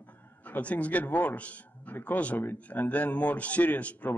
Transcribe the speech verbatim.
But things get worse because of it, and then more serious problems.